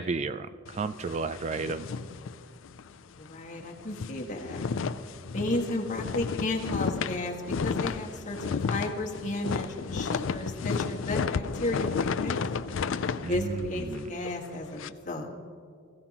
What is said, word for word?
heavy or uncomfortable after I eat them. Right, I can see that. Beans and broccoli can cause gas because they have certain fibers and natural sugars that your gut bacteria break down. This creates gas as a result.